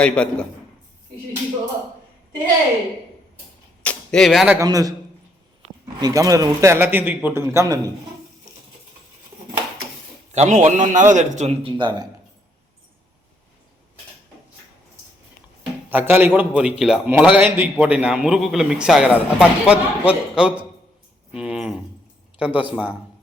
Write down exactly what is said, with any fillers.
காய் பார்த்துக்கோ. ஏய் வேண்டாம் கம்னு நீ கம்னு விட்ட எல்லாத்தையும் தூக்கி போட்டு கம்னு நீ கம்னு ஒன்று ஒன்றாவது அதை எடுத்துகிட்டு வந்துட்டு இருந்தாங்க. தக்காளி கூட பொறிக்கல, மிளகாயும் தூக்கி போட்டேன்னா முறுக்குக்குள்ளே மிக்ஸ் ஆகிறாது. பார்த்து பார்த்து பார்த்து கவுத்து. ம் சந்தோஷமா.